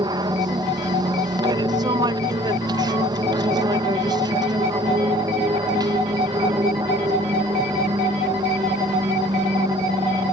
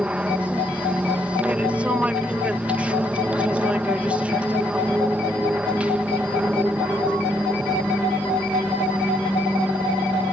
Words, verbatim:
It is so my favorite. I feel like I just tripped up.